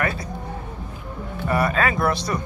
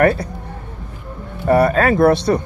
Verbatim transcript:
right? Uh, and girls too.